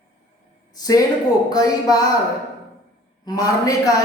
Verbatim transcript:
सेन को कई बार मारने का